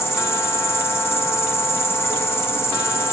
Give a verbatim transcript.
(no speech)